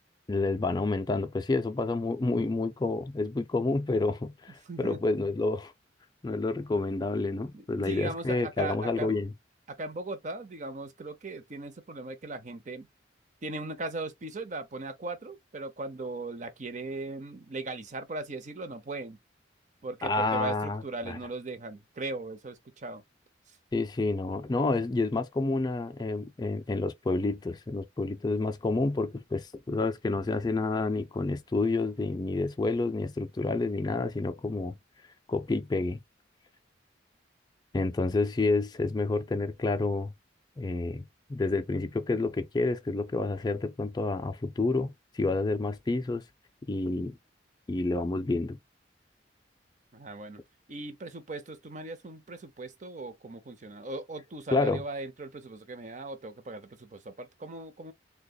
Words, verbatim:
les van aumentando. Pues sí, eso pasa muy, muy, muy, co- es muy común, pero, pero pues no es lo, no es lo recomendable, ¿no? Pues la Sí, idea es digamos, a- que, que acá, hagamos algo acá, bien. acá en Bogotá, digamos, creo que tiene ese problema de que la gente tiene una casa de dos pisos, la pone a cuatro, pero cuando la quieren legalizar, por así decirlo, no pueden, porque por temas Ah, estructurales no claro. los dejan, creo, eso he escuchado. Sí, sí, no, no, es, y es más común ah, en, en- en los pueblitos, en los pueblitos es más común porque pues tú sabes que no se hace nada ni con estudios ni, ni de suelos, ni estructurales, ni nada, sino como copia y pegue. Entonces sí es, es mejor tener claro eh, desde el principio qué es lo que quieres, qué es lo que vas a hacer de pronto a, a futuro, si vas a hacer más pisos y, y le vamos viendo. Ah, bueno. ¿Y presupuestos? ¿Tú me harías un presupuesto o cómo funciona? ¿O, o tu salario Claro. va dentro del presupuesto que me da o tengo que pagar el presupuesto aparte? ¿Cómo, cómo?